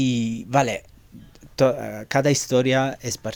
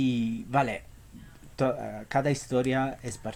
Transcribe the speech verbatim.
Y vale, to, cada historia es particular.